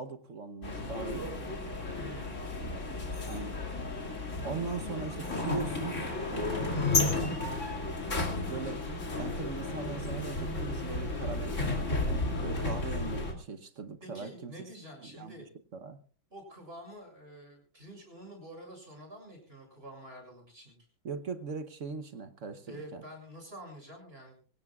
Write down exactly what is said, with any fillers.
da kullanılıyor. Ondan sonra işte böyle sanki insanlar zaten bir karakter böyle kahverengi şey çıtırdı sever. Kimse ne diyeceğim şimdi? O kıvamı e, pirinç ununu bu arada sonradan mı ekliyorsun o kıvamı ayarlamak için? Yok yok direkt şeyin içine karıştırırken. E, ben nasıl anlayacağım yani?